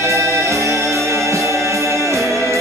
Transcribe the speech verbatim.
(no speech)